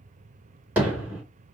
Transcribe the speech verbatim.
(no speech)